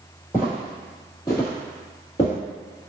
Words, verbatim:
(no speech)